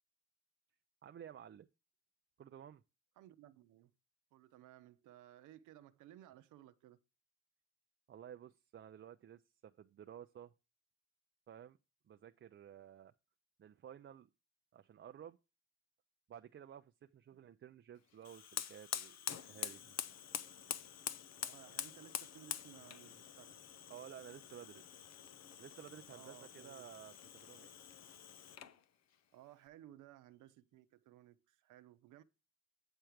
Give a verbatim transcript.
عامل ايه يا معلم؟ كله تمام. الحمد لله يا معلم. كله تمام. انت ايه كده؟ ما تكلمني على شغلك كده. والله بص، انا دلوقتي لسه في الدراسة. فاهم؟ بذاكر آه، للفاينل عشان اقرب. بعد كده بقى في الصيف نشوف الانترنشيبس بقى والشركات والهادي. اه يعني انت لسه بتدرس مع المستقبل؟ اه لا، انا لسه بدرس. لسه بدرس هندسة اه كده، طيب. في ميكاترونكس. اه حلو، ده هندسة ميكاترونكس حلو جم...